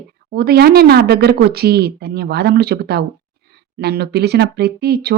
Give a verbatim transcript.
ఉదయాన్నే నా దగ్గరకు వచ్చి ధన్యవాదములు చెబుతావు. నన్ను పిలిచిన ప్రతి చో